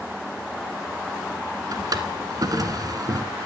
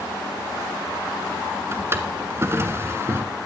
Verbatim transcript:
(no speech)